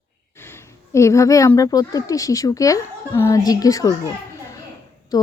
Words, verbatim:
এইভাবে আমরা প্রত্যেকটি শিশুকে জিজ্ঞেস করব। তো